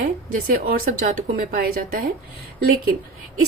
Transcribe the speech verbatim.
है जैसे और सब जातकों में पाया जाता है, लेकिन